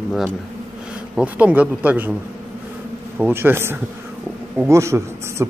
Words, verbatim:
Да, бля. Вот в том году также, получается, у Гоши сцеп...